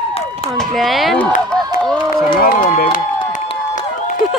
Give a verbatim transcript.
Again. Oh. It's another one, baby.